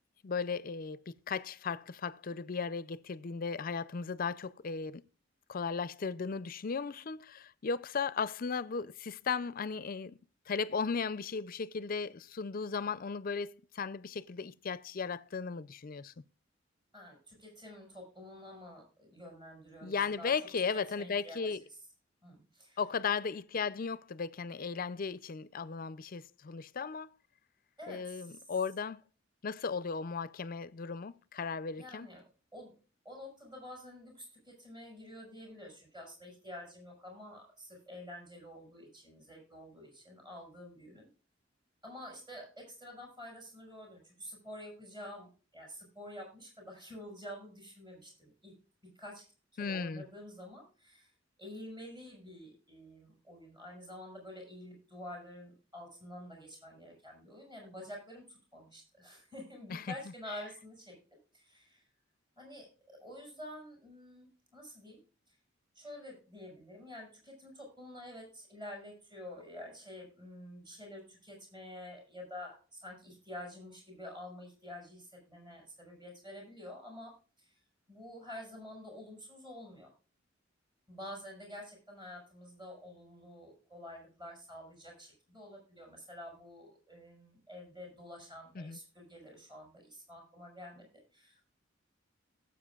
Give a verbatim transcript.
Böyle, eee, birkaç farklı faktörü bir araya getirdiğinde hayatımızı daha çok, eee, kolaylaştırdığını düşünüyor musun? Yoksa aslında bu sistem, hani, eee, talep olmayan bir şeyi bu şekilde sunduğu zaman onu, böyle, s sende bir şekilde ihtiyaç yarattığını mı düşünüyorsun? Ha, tüketim toplumuna mı yönlendiriyor bizi Yani, daha çok belki evet, hani, tüketmeye belki ihtiyacıyız? Hımm. o kadar da ihtiyacın yoktu. Belki, hani, eğlence için alınan bir şey sonuçta ama, Evet. emm, orada nasıl oluyor o muhakeme durumu karar verirken? Yani, o o noktada bazen lüks tüketime giriyor diyebiliriz. Çünkü aslında ihtiyacım yok ama sırf eğlenceli olduğu için, zevkli olduğu için aldığım bir ürün. Ama, işte, ekstradan faydasını gördüm. Çünkü spor yapacağım, yani, spor yapmış kadar yorulacağımı düşünmemiştim. İlk birkaç kere Hımm. oynadığım zaman eğilmeli bir, imm, oyun. Aynı zamanda, böyle, eğilip duvarların altından da geçmen gereken bir oyun. Yani, bacaklarım tutmamıştı. Birkaç gün ağrısını çektim. Hani, eee, o yüzden, ımm, nasıl diyeyim? Şöyle diyebilirim, yani, tüketim toplumunu evet ilerletiyor. Yani, şey, ımm, bir şeyleri tüketmeye ya da sanki ihtiyacıymış gibi alma ihtiyacı hissetmene sebebiyet verebiliyor ama bu her zaman da olumsuz olmuyor. Bazen de gerçekten hayatımızda olumlu kolaylıklar sağlayacak şekilde olabiliyor. Mesela bu, emm, evde dolaşan Hı el hı. süpürgeleri şu anda ismi aklıma gelmedi.